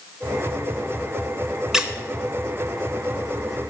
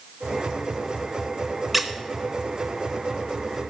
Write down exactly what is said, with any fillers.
(no speech)